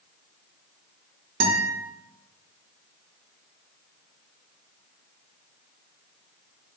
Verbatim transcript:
(no speech)